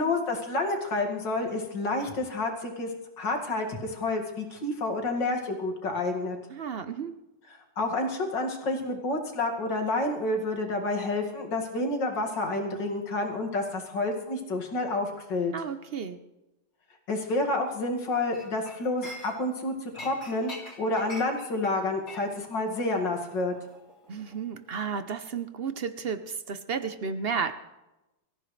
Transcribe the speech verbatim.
Das lange treiben soll, ist leichtes, harziges, harzhaltiges Holz wie Kiefer oder Lärche gut geeignet. Ah, mhm. Auch ein Schutzanstrich mit Bootslack oder Leinöl würde dabei helfen, dass weniger Wasser eindringen kann und dass das Holz nicht so schnell aufquillt. Ah, okay. Es wäre auch sinnvoll, das Floß ab und zu zu trocknen oder an Land zu lagern, falls es mal sehr nass wird. Mhm. Ah, das sind gute Tipps. Das werde ich mir merken.